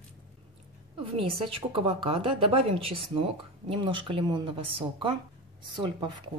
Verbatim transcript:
В мисочку к авокадо добавим чеснок, немножко лимонного сока, соль по вкусу.